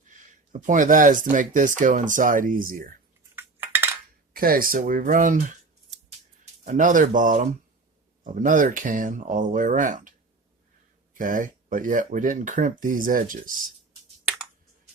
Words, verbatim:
The point of that is to make this go inside easier. Okay, so we run another bottom of another can all the way around. Okay, but yet we didn't crimp these edges.